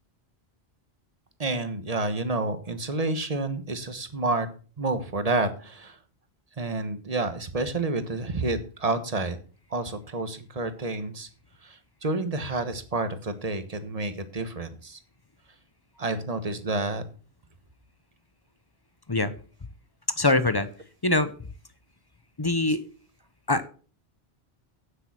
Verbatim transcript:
And yeah, you know, insulation is a smart move for that. And yeah, especially with the heat outside, also closing curtains during the hottest part of the day can make a difference. I've noticed that. Yeah, sorry for that. You know, the I